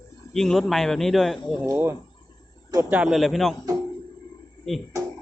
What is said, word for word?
ยิ่งรถใหม่แบบนี้ด้วยโอ้โหรสจัดเลยแหละพี่น้องนี่